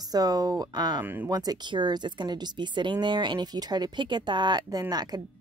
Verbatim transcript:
So um, once it cures, it's going to just be sitting there. And if you try to pick at that, then that could